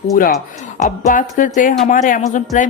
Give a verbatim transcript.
पूरा। अब बात करते हैं हमारे अमेज़न प्राइम